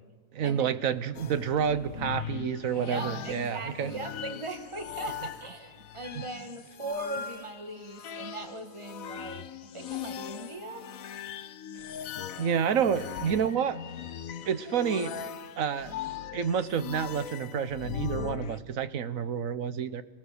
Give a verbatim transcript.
And like the the drug poppies or whatever. Yeah, exactly. yeah okay. Yep, exactly. And then four would be my least, and that was in like I think in like India. Yeah, I don't. You know what? It's funny. Uh, it must have not left an impression on either one of us because I can't remember where it was either.